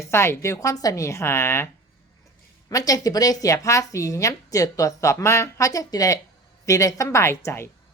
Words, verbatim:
ใส่ด้วยความเสน่หามันจะสิบ่ได้เสียภาษีย้ำเจอตรวจสอบมาเขาจะสิได้สิได้สบายใจ